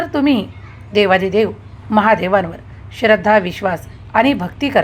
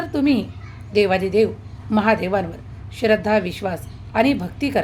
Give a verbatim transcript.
तुम्ही देवादिदेव महादेवांवर श्रद्धा, विश्वास आणि भक्ती करा